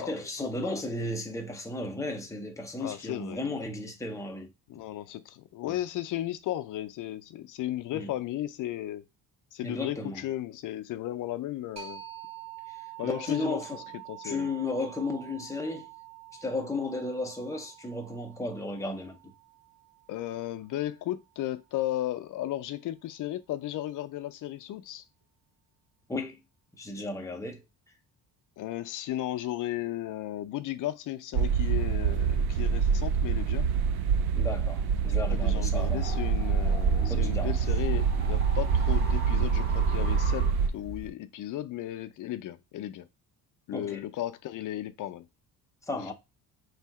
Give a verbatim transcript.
acteurs qui sont dedans, c'est des, c'est des personnages vrais, c'est des personnages Ah, qui c'est ont vrai. vraiment existé dans la vie. Non, non, c'est très... Ouais, c'est c'est une histoire vraie. C'est c'est- c'est une vraie Mm. famille, c'est c'est de vraies Exactement. coutumes, c'est c'est vraiment la même, euh, la même Donc chose sinon, qui enfin, transcrite en tu série. me recommandes une série? Je t'ai recommandé The Last of Us, tu me recommandes quoi de regarder maintenant? Euh, ben écoute, euh, t'as... alors j'ai quelques séries. T'as déjà regardé la série Suits? Oui, j'ai déjà regardé. Euh, sinon, j'aurais euh, Bodyguard, c'est une série qui est, euh, qui est récente, mais elle est bien. D'accord, je vais T'as déjà regarder ça regardé, c'est une, euh, c'est une belle quotidiennement. série. Il n'y a pas trop d'épisodes, je crois qu'il y avait sept ou huit épisodes, mais elle est elle est bien, elle est bien. Ok, Le, le caractère, il est, il est pas mal. ça va.